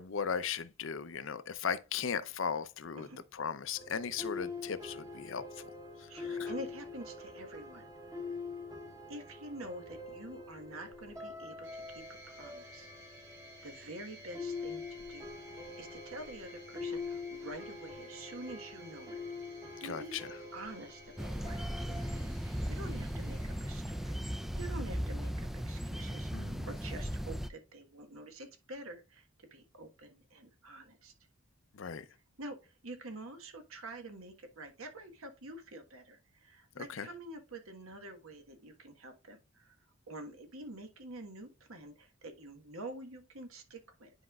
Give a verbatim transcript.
what I should do, you know, if I can't follow through with Mhm. the promise. Any sort of tips would be helpful. Sure, and it happens to everyone. If you know that you are not going to be able to keep a promise, the very best thing to do is to tell the other person right away as soon as you know it. And then Gotcha. be honest about what it is. You don't have to make up a story. You don't have to make up excuses or just hope that they won't notice. It's better to be open and honest. Right. Now, you can also try to make it right. That might help you feel better by Okay. coming up with another way that you can help them, or maybe making a new plan that you know you can stick with.